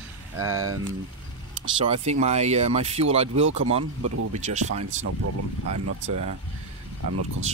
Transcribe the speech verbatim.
Um, so I think my uh, my fuel light will come on, but it will be just fine. It's no problem. I'm not uh, I'm not concerned.